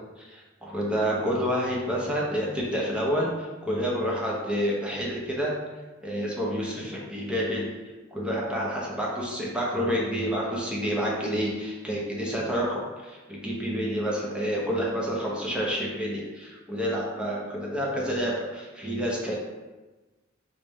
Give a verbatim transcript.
وده كل واحد مثلًا هي بتبدأ في الأول كلنا بنروح عند محل كده آآ اسمه أبو يوسف بيبيع بِلي، كل واحد بقى على حسب معاك نُص معاك ربع جنيه، معاك نُص جنيه، معاك جنيه، كان الجنيه ساعتها رقم، بتجيب بيه بِلي مثلًا آآ كل واحد مثلًا خمستاشر، عشرين بِلي ونلعب بقى، كنا بنلعب كذا لعبة، في ناس كانت